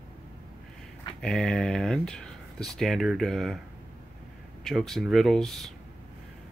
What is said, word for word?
and the standard uh, jokes and riddles